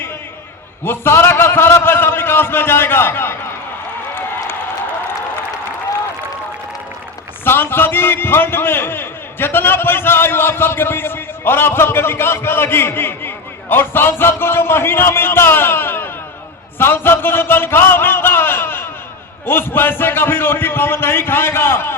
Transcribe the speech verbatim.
वो सारा का सारा पैसा विकास में जाएगा। सांसदीय फंड में जितना पैसा आयु आप सबके बीच और आप सबके विकास में लगी, और सांसद को जो महीना मिलता है, सांसद को जो तनख्वाह मिलता है, उस पैसे का भी रोटी पावन नहीं खाएगा।